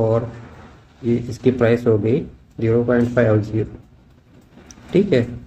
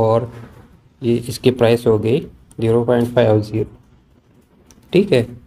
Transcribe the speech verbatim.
और ये इसकी प्राइस हो गई ज़ीरो पॉइंट फाइव ज़ीरो। ठीक है।